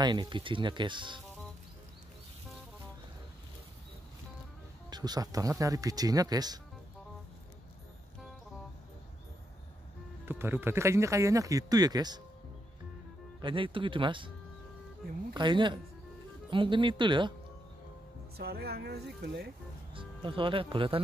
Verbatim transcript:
Nah, ini bijinya guys. Susah banget nyari bijinya guys. Itu baru berarti kayaknya kayaknya gitu ya guys. Kayaknya itu gitu mas. Ya, mungkin kayaknya mungkin itu ya. Soalnya angin sih golek. Soalnya goletan